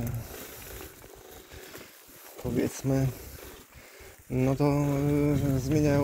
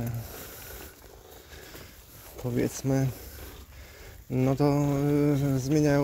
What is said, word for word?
powiedzmy, no to zmieniają